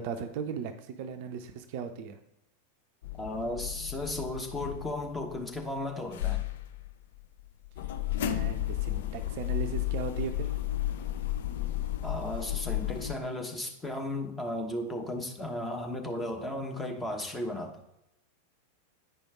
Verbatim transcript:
बता सकते हो कि लेक्सिकल एनालिसिस क्या होती है? सर सोर्स कोड को हम टोकन्स के फॉर्म में तोड़ते हैं। एंड सिंटैक्स एनालिसिस क्या होती है फिर? सिंटैक्स एनालिसिस पे हम uh, जो टोकन्स uh, हमने तोड़े होते हैं उनका एक पार्स ट्री बनाते हैं।